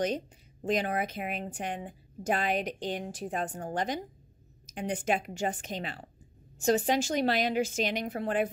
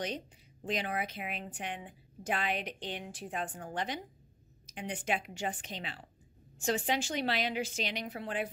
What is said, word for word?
Leonora Carrington died in two thousand eleven, and this deck just came out. So essentially my understanding from what I've